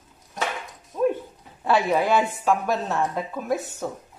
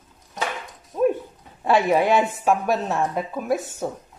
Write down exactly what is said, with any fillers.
Ui, aí, ó, é a estabanada, começou.